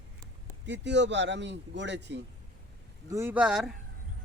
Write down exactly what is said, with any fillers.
তৃতীয়বার আমি গড়েছি। দুইবার